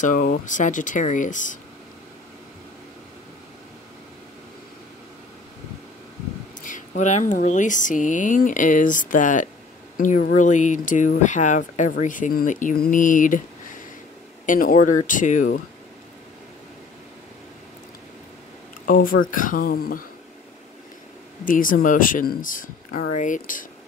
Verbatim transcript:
So, Sagittarius. What I'm really seeing is that you really do have everything that you need in order to overcome these emotions, alright?